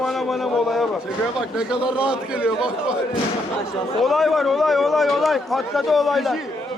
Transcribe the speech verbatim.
Bana bana olaya bak. Şuraya bak ne kadar rahat geliyor bak bak. Olay var olay olay olay. Patladı olaylar.